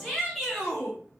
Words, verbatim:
Damn you!